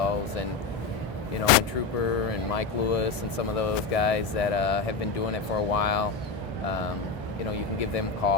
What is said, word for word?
and you know, and Trooper and Mike Lewis and some of those guys that uh, have been doing it for a while. Um, you know, you can give them a call.